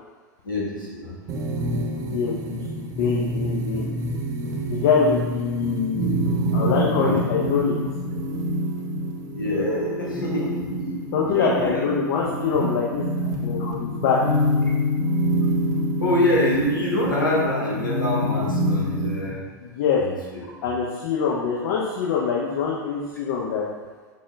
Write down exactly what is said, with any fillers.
Yeah, this is now. Yes, the the the, the guy with the uh, what call it hydraulics. Yeah. Something like hydraulic, one steer like this and on his back. Oh yeah, you know that has a metal mask on his uh, Yes, his face. and the serum. There's one serum like this, one green serum that